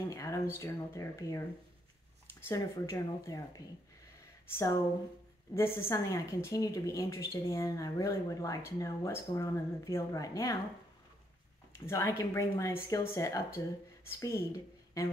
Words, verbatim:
Adams Journal Therapy or Center for Journal Therapy. So this is something I continue to be interested in. I really would like to know what's going on in the field right now so I can bring my skill set up to speed